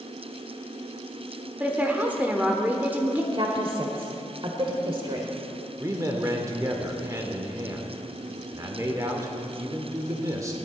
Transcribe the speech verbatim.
But if there has been a robbery, they didn't get captive since. A bit of history. Three men ran together, hand in hand. I made out, even through the mist,